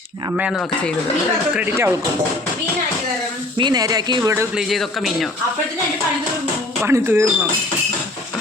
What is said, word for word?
അമ്മയാണ് നമുക്ക് ചെയ്തത്. ക്രെഡിറ്റ് അവൾക്കും. മീൻ നേരെയാക്കി വീട് ക്ലീൻ ചെയ്തൊക്കെ മീഞ്ഞോ. പണി തീർന്നു.